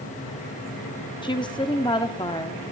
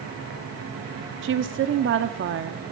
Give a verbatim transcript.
She was sitting by the fire.